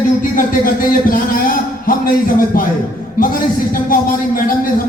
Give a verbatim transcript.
duty करते करते ये प्लान आया, हम नहीं समझ पाए, मगर इस सिस्टम को हमारी मैडम ने